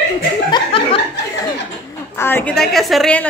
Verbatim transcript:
Ay, ¿qué tal que se ríen los